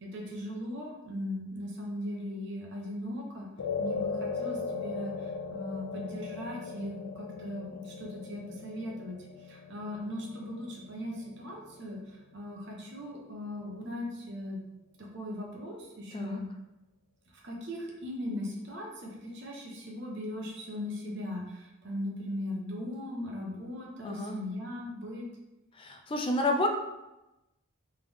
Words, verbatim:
Это тяжело, м, на самом деле, и одиноко. Мне бы хотелось тебе, а, поддержать и как-то, м, что-то тебе посоветовать. А, но чтобы лучше понять ситуацию, а, хочу, а, узнать, э, такой вопрос еще. Так. В каких именно ситуациях ты чаще всего берешь всё на себя? Там, например, дом, работа, Ага. семья, быт? Слушай, на работ